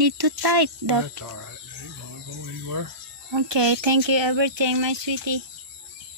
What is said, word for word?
It's too tight. That... That's alright. You don't want to go anywhere. Okay, thank you everything, my sweetie.